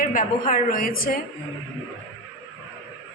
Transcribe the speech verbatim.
ব্যবহার রয়েছে।